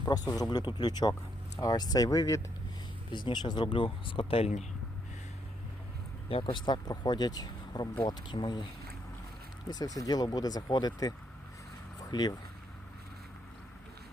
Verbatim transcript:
Просто зроблю тут лючок. А ось цей вивід пізніше зроблю з котельні. Якось так проходять роботки мої. І це все діло буде заходити в хлів.